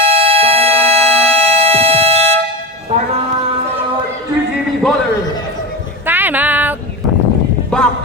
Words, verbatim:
Time out. Time out. Back.